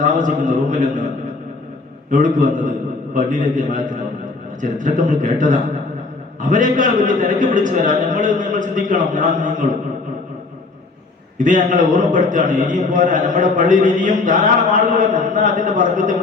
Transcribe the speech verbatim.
താമസിക്കുന്ന റൂമിൽ നിന്ന് എവിടേക്ക് വന്നത് പള്ളിയിലേക്ക് ജമാഅത്തിന് വന്നത്. ചരിത്രമൊക്കെ നമ്മൾ കേട്ടതാ. അവരെക്കാൾ വലിയ തിരക്ക് പിടിച്ചു വരാൻ നമ്മൾ നമ്മൾ ചിന്തിക്കണം. ഞാൻ നിങ്ങളും ഇത് ഞങ്ങളെ ഓർമ്മപ്പെടുത്തുകയാണ്. ഇനിയും പോരാ, നമ്മുടെ പള്ളിയിൽ ഇനിയും ധാരാളം ആളുകൾ എന്നാൽ അതിന്റെ വർഗത്തെ